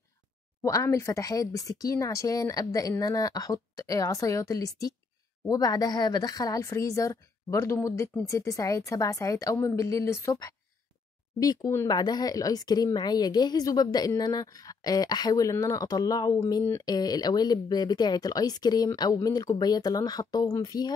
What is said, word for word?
واعمل فتحات بالسكينة عشان ابدأ ان انا احط عصايات الستيك، وبعدها بدخل على الفريزر برضو مدة من ست ساعات سبع ساعات او من بالليل للصبح. بيكون بعدها الايس كريم معايا جاهز، وببدأ ان انا احاول ان انا اطلعه من القوالب بتاعة الايس كريم او من الكوبايات اللي انا حطاهم فيها.